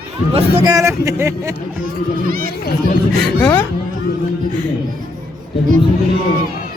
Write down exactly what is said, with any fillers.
वस्तू घ्यायला लागते.